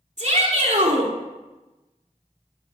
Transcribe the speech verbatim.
Damn you!